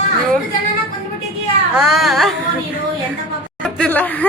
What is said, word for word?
ಗೊತ್ತಿಲ್ಲ.